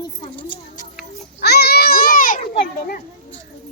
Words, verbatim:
ना